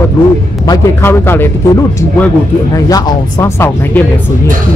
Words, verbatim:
Blue, Michael Carrick, the Kilo, the Wego, and Yao, Sansa, Nagame, so